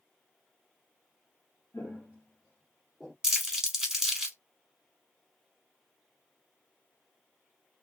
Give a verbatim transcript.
(no speech)